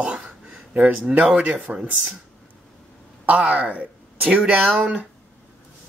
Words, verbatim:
There's no difference. Alright, two down.